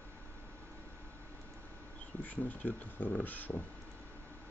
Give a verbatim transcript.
Сущность — это хорошо.